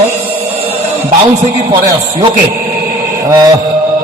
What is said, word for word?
Bounce কি পরে আসছি। ওকে